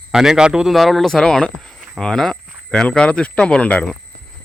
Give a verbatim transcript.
ആനയും കാട്ടുപോത്തും ധാരാളമുള്ള സ്ഥലമാണ്. ആന വേനൽക്കാലത്ത് ഇഷ്ടം പോലെ ഉണ്ടായിരുന്നു.